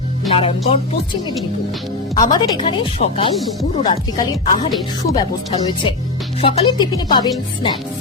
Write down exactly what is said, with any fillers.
নারায়ণগঞ্জ, পশ্চিম মেদিনীপুর। আমাদের এখানে সকাল, দুপুর ও রাত্রিকালীন আহারের সুব্যবস্থা রয়েছে। সকালের টিফিনে পাবেন স্ন্যাক্স,